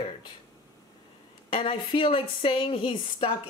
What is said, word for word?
And I feel like saying he's stuck